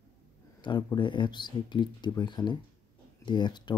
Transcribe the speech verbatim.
তারপরে অ্যাপসে ক্লিক দিব, এখানে দিয়ে অ্যাপসটা